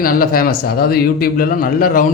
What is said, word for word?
நல்ல ஃபேமஸ். அதாவது யூடியூப்லலாம் நல்ல ரவுண்ட்